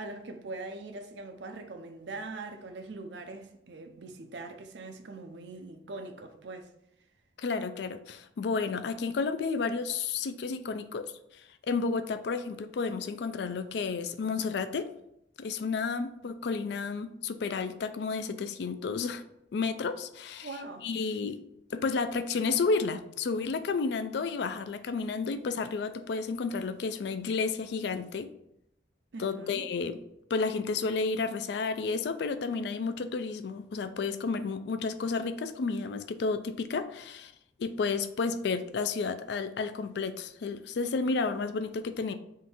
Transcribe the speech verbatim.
a los que pueda ir, así que me puedas recomendar, cuáles lugares eh, visitar que sean así como muy icónicos, pues. Claro, claro. Bueno, aquí en Colombia hay varios sitios icónicos. En Bogotá, por ejemplo, podemos encontrar lo que es Monserrate. Es una colina súper alta, como de setecientos metros. Wow. Y pues la atracción es subirla, subirla caminando y bajarla caminando. Y pues arriba tú puedes encontrar lo que es una iglesia gigante, Ajá. donde pues la gente suele ir a rezar y eso, pero también hay mucho turismo. O sea, puedes comer mu- muchas cosas ricas, comida más que todo típica y puedes pues ver la ciudad al, al completo. El- Ese es el mirador más bonito que tenemos.